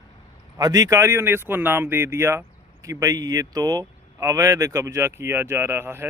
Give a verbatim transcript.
अधिकारियों ने इसको नाम दे दिया कि भाई ये तो अवैध कब्जा किया जा रहा है।